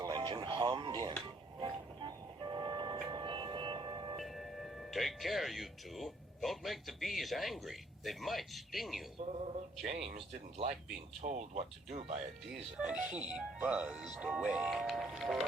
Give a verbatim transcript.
engine hummed in. Take care, you two. Don't make the bees angry. They might sting you. James didn't like being told what to do by a diesel, and he buzzed away.